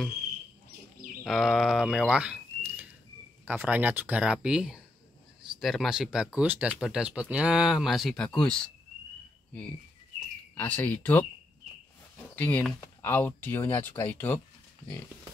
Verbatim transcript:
uh, mewah, covernya juga rapi, setir masih bagus, dashboard-dashboardnya masih bagus. Nih, A C hidup, dingin, audionya juga hidup. Nih.